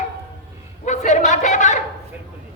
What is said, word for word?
वो सिर माथे पर